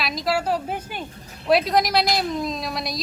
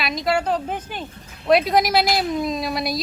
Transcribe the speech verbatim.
রান্নি করা তো অভ্যেস নেই, ও একটুখানি মানে মানে